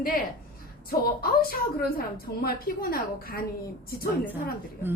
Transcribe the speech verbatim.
근데 저 아우샤 그런 사람 정말 피곤하고 간이 지쳐있는 사람들이에요. 음.